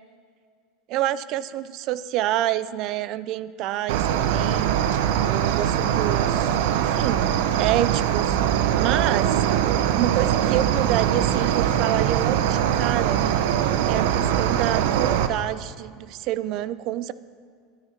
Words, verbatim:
Eu acho que assuntos sociais, né, ambientais também, ou assuntos, enfim, éticos, mas uma coisa que eu mudaria, assim, que eu falaria logo de cara, é a questão da crueldade do ser humano com os